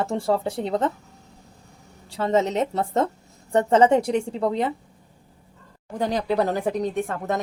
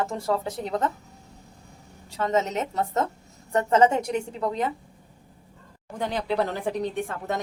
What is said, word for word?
आतून सॉफ्ट असे हे बघा छान झालेले आहेत मस्त. चला तर याची रेसिपी बघूया. साबुदाणे अप्पे बनवण्यासाठी मी इथे साबुदाणा